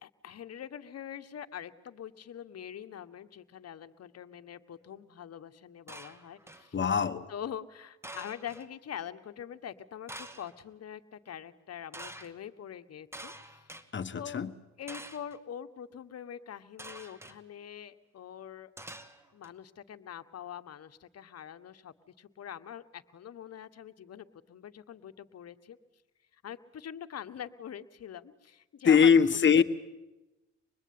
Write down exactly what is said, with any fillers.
অ্যা 'Henry রেগার Harris' এর আরেকটা বই ছিল 'মেরি' নামের যেখানে অ্যালান কোয়াটারমেইনের প্রথম ভালোবাসা নিয়ে বলা হয়। ওয়াও! তো আমার দেখা গিয়েছে অ্যালান কোয়াটারমেইন তো একে তো আমার খুব পছন্দের একটা ক্যারাক্টার। আমি ওর প্রেমেই পড়ে গিয়েছি। আচ্ছা, তো আচ্ছা। এরপর ওর প্রথম প্রেমের কাহিনী ওখানে ওর মানুষটাকে না পাওয়া, মানুষটাকে হারানো সবকিছু পড়ে আমার এখনো মনে আছে আমি জীবনে প্রথম বার যখন বইটা পড়েছি, আমি প্রচন্ড কান্না করেছিলাম যে আমার সেম, সেম। বন্ধু